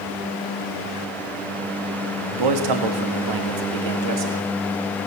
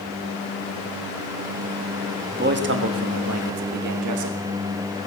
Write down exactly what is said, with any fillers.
The boys tumbled from their blankets and began dressing.